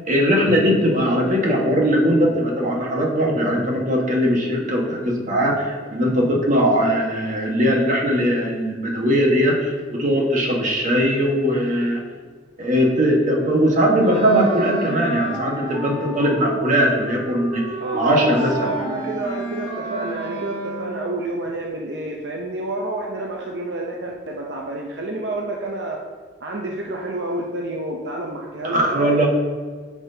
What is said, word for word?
الرحله دي بتبقى على فكره حوار اللاجون ده بتبقى تبع الرحلات برضه، يعني انت برضه هتكلم الشركه وتحجز معاه ان انت تطلع آه، اللي هي الرحله اللي هي البدويه ديت، وتقعد تشرب الشاي و آه، ت- ت- وساعات بيبقى فيها مأكولات كمان، يعني ساعات بتبقى انت طالب مأكولات وليكن اه عشاء خلاص مثلا. يبقى كده كده اتفقنا، يعني كده اتفقنا اول يوم هنعمل ايه فاهمني، واروح ننام اخر اليوم لان احنا هنبقى تعبانين. خليني بقى اقول لك انا عندي فكره حلوه اول تاني يوم، تعال اما احكيها لك كده. خلاص